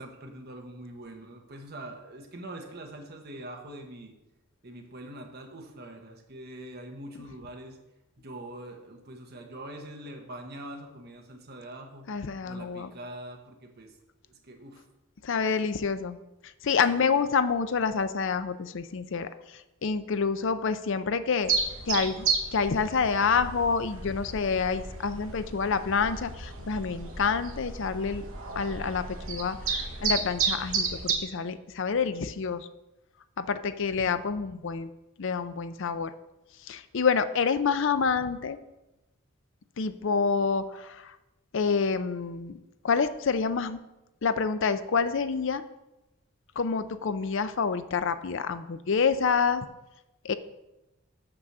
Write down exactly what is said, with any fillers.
está perdiendo algo muy bueno. Pues, o sea, es que no, es que las salsas de ajo de mi, de mi pueblo natal, uff, la verdad es que hay muchos lugares. Yo, pues, o sea, yo a veces le bañaba esa comida salsa de ajo Salsa de o ajo, la wow. picada, porque pues, es que, uff, Sabe delicioso. Sí, a mí me gusta mucho la salsa de ajo, te soy sincera. Incluso, pues siempre que, que hay, que hay salsa de ajo y yo no sé, hay- hacen pechuga a la plancha, pues a mí me encanta echarle el- al- a la pechuga, a la plancha ajito, porque sale, sabe delicioso. Aparte que le da pues un buen, le da un buen sabor. Y bueno, ¿eres más amante tipo, em, ¿cuál sería más? La pregunta es, ¿cuál sería como tu comida favorita rápida? ¿Hamburguesas?